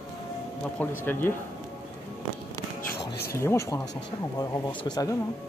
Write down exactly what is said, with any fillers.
On va prendre l'escalier. Tu prends l'escalier, moi je prends l'ascenseur, on va voir ce que ça donne. Hein.